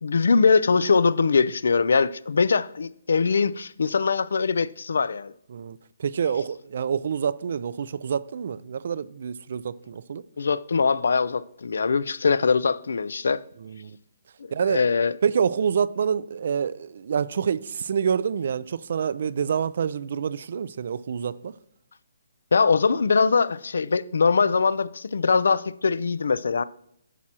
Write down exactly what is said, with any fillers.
düzgün bir yere çalışıyor olurdum diye düşünüyorum. Yani bence evliliğin insanın hayatında öyle bir etkisi var yani. Hmm. Peki ok yani okulu uzattım dedin. Okulu çok uzattın mı? Ne kadar bir süre uzattın okulu? Uzattım abi, bayağı uzattım ya. Bir buçuk sene kadar uzattım ben işte. Hmm. Yani Ee, peki okul uzatmanın e, yani çok eksisini gördün mü? Yani çok sana böyle dezavantajlı bir duruma düşürdü mü seni okul uzatmak? Ya o zaman biraz da şey, ben normal zamanda bitseydim biraz daha sektörü iyiydi mesela.